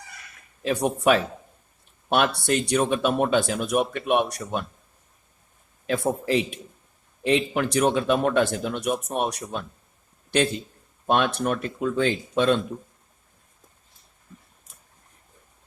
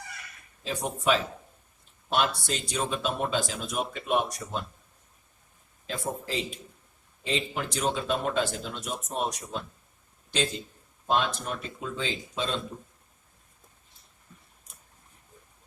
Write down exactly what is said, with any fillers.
F of five પાંચ સહિત zero કરતાં મોટા છે, એનો જવાબ કેટલો આવશે? One. F of eight eight પણ ઝીરો કરતાં મોટા છે, તો એનો જવાબ શું આવશે? વન. તેથી પાંચ નોટ ઇક્વલ ટુ એઇટ, પરંતુ